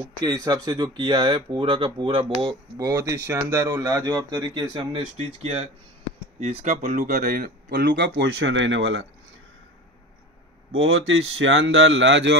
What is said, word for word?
के हिसाब से जो किया है पूरा का पूरा बहुत बहुत ही शानदार और लाजवाब तरीके से हमने स्टिच किया है। इसका पल्लू का रहने पल्लू का पोजीशन रहने वाला है, बहुत ही शानदार लाजवाब